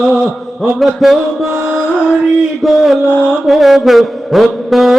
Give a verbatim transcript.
আমরা তোমারই গোলাম গো।